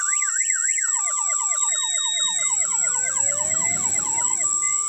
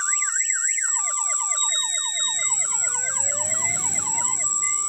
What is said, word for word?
(no speech)